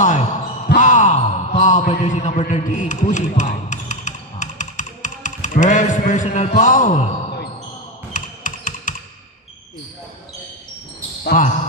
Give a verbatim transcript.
Foul! Foul by jersey number thirteen, pushing foul. First personal foul. Pass.